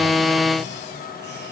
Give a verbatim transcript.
(no speech)